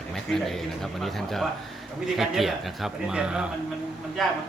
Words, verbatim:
แม็กนั่นเองนะครับวันนี้ท่านก็ให้เกียรตินะครับมา